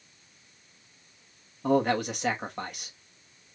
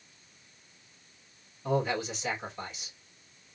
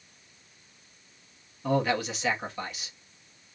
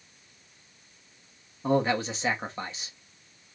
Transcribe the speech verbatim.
Oh, that was a sacrifice.